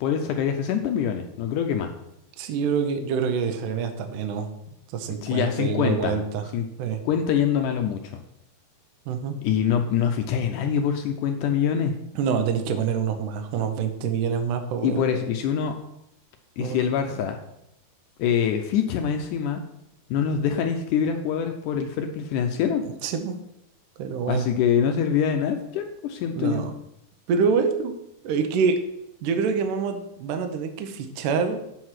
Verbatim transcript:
Por él sacaría sesenta millones, no creo que más. Sí, yo creo que, yo creo que sacaría hasta menos. cincuenta, sí, ya cincuenta. cincuenta yéndome a lo mucho. Uh-huh. Y no, no ficháis a nadie por cincuenta millones. No, tenéis que poner unos más, unos veinte millones más. Por... Y por eso, y si uno, y uh-huh. si el Barça eh, ficha más encima, no nos dejan inscribir a jugadores por el fair play financiero. Sí, pero bueno. Así que no servía de nada, ya lo siento. No. Ya. Pero bueno, es que yo creo que vamos, van a tener que fichar